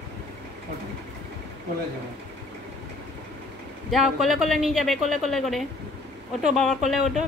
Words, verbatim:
কোলে যাও যাও কোলে কোলে নিয়ে যাবে কোলে কোলে করে ওঠো বাবার কোলে ওঠো